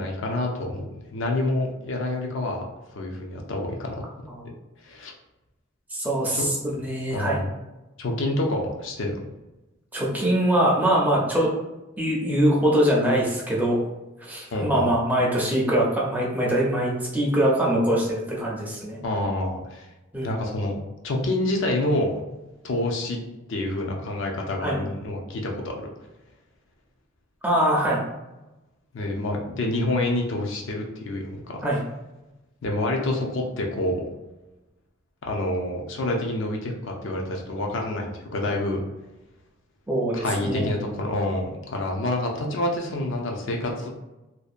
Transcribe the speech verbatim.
ないかなと思うんで、何もやらんよりかは、そういうふうにやった方がいいかなと思って。そうっすね。はい。貯金とかはしてるの？貯金は、まあまあ、ちょ、言うほどじゃないですけど、うん、まあまあ、毎年いくらか、毎、毎毎月いくらか残してるって感じですね。ああ、なんかその、貯金自体も投資っていう風な考え方があるのは聞いたことある。ああ、はい。で、まあ、で、日本円に投資してるっていうのか。はい。でも割とそこってこう、あの、将来的に伸びていくかって言われたらちょっとわからないというか、だいぶそうですね。懐疑的なところから、まあなんかたちまちそのなんだろう生活